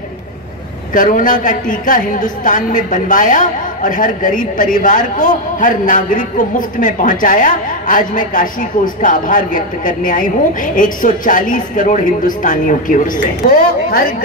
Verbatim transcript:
Corona का टीका हिंदुस्तान में बनवाया और हर गरीब परिवार को, हर नागरिक को मुफ्त में पहुंचाया। आज मैं काशी को उसका आभार व्यक्त करने आई हूं एक सौ चालीस करोड़ हिंदुस्तानियों की ओर से। वो हर